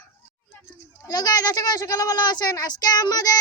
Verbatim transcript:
Hello guys, আশা করি সকলে ভালো আছেন। আজকে আমাদের